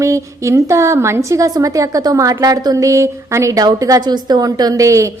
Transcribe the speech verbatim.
ఇంత మంచిగా సుమతి అక్కతో మాట్లాడుతుంది అని డౌట్ గా చూస్తూ ఉంటుంది.